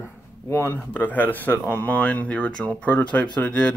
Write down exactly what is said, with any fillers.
one, but I've had it set on mine, the original prototypes that I did.